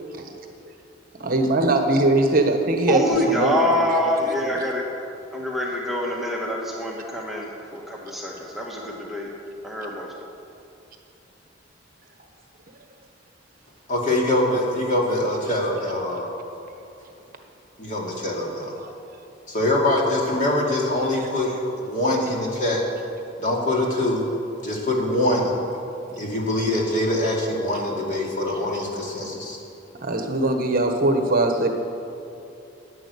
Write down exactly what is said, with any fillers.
Oh, you might not be here. He said, I think he had. Oh, yeah, I got it. I'm getting ready to go in a minute, but I just wanted to come in for a couple of seconds. That was a good debate. I heard most of it. Okay, you go with you go with uh, chat up now. You go with chat up now. So everybody, just remember, just only put one in the chat. Don't put a two. Just put one if you believe that Jada actually won the debate for the audience consensus. All right, so we're gonna give y'all forty-five seconds.